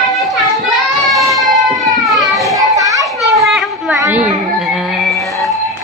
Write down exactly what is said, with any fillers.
Iya.